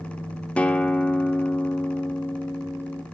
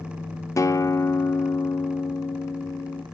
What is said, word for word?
(no speech)